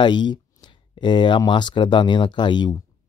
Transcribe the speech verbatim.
Aí é, a máscara da Nena caiu.